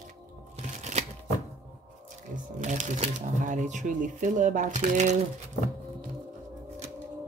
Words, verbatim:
Get some messages on how they truly feel about you.